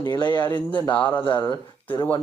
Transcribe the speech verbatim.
நிலையறிந்து நாரதர் திருவன்